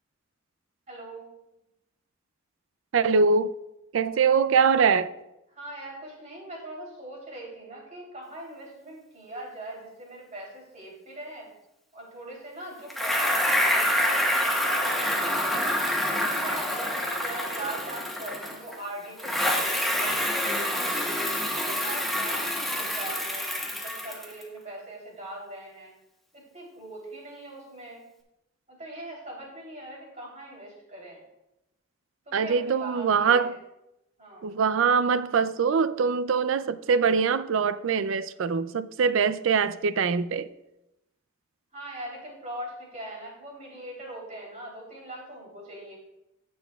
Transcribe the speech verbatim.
Hello. Hello. कैसे हो, क्या हो रहा है? हाँ यार, कुछ नहीं, मैं थोड़ा सा सोच रही थी ना कि कहाँ इन्वेस्टमेंट किया जाए जिससे मेरे पैसे सेफ भी रहे और थोड़े से ना जो प्रॉफिट है वो भी आए। तो वही थोड़ा लग रही थी यार, क्या काम करूं, तो आरडी पे पैसे रखूं या फिर ऐसा बैंक में जाऊं। मतलब सभी अपने पैसे ऐसे डाल रहे हैं, इतनी ग्रोथ ही नहीं है उसमें। मतलब ये है, समझ में नहीं आ रहा कि कहाँ इन्वेस्ट करें। तुम क्या अरे तुम बताओगे? वहां हाँ। वहां मत फंसो। तुम तो ना सबसे बढ़िया प्लॉट में इन्वेस्ट करो, सबसे बेस्ट है आज के टाइम पे। हाँ यार, लेकिन प्लॉट्स में क्या है ना कि वो मीडिएटर होते हैं ना, दो तीन लाख तो उनको चाहिए।